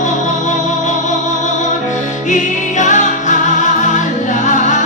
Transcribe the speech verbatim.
Ia